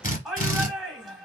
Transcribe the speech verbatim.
Are you ready?